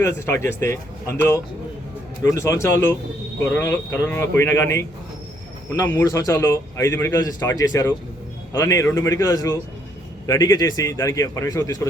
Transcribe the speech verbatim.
Start చేస్తే అందులో రెండు సంవత్సరాలు కరోనా కరోనా పోయినా కానీ ఉన్న మూడు సంవత్సరాల్లో ఐదు మెడికల్ స్టార్ట్ చేశారు. అలానే రెండు మెడికల్ రెడీగా చేసి దానికి పర్మిషన్ తీసుకొని